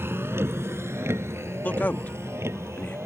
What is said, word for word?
Look out.